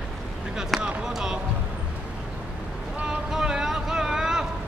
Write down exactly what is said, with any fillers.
这个正好，不要走。啊，靠人啊，靠人啊！